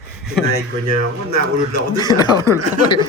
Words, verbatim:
Pinahid ko niya ako, nakulod ako doon. Nakulod ako eh.